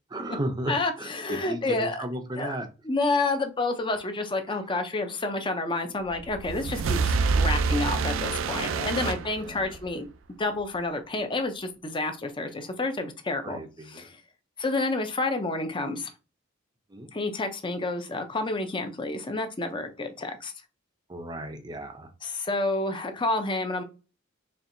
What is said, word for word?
Did he get in Yeah, trouble for yeah. that? No, the both of us were just like, "Oh gosh, we have so much on our minds." So I'm like, "Okay, this just keeps racking up at this point." And then my bank charged me double for another payment. It was just disaster Thursday. So Thursday was terrible. Crazy, yeah. So then anyways, Friday morning comes. Mhm. He texts me and goes, uh, "Call me when you can, please." And that's never a good text. Right, yeah. So I call him and I'm